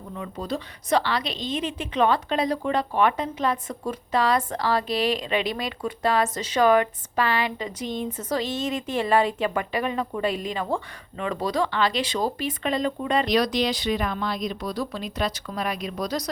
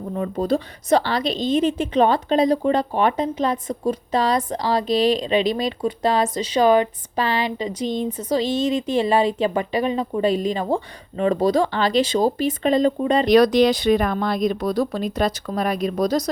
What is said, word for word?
ನೋಡ್ಬೋದು. ಸೊ ಹಾಗೆ ಈ ರೀತಿ ಕ್ಲಾತ್ಗಳಲ್ಲೂ ಕೂಡ ಕಾಟನ್ ಕ್ಲಾತ್ಸ್, ಕುರ್ತಾಸ್, ಹಾಗೆ readymade kurtas, shirts, pant, jeans, so ಈ ರೀತಿ ಎಲ್ಲ ರೀತಿಯ ಬಟ್ಟೆಗಳನ್ನ ಕೂಡ ಇಲ್ಲಿ ನಾವು ನೋಡ್ಬೋದು. ಹಾಗೆ ಶೋ ಪೀಸ್ಗಳಲ್ಲೂ ಕೂಡ ಅಯೋಧ್ಯೆಯ ಶ್ರೀರಾಮ ಆಗಿರ್ಬೋದು, ಪುನೀತ್ ರಾಜ್ಕುಮಾರ್ ಆಗಿರ್ಬೋದು, ಸೊ